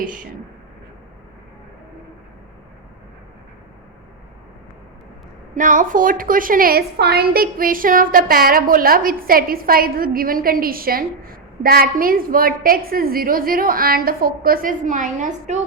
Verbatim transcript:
Patient. Now fourth question is find the equation of the parabola which satisfies the given condition. That means vertex is zero zero and the focus is minus two